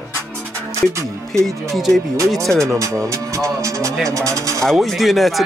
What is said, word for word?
P J B, where you telling them, bro? Oh, lit, man. Right, what you doing there today?